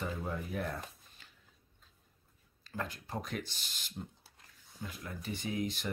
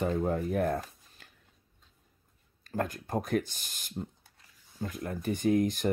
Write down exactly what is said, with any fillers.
So uh, yeah, Magic Pockets, Magic Land Dizzy. So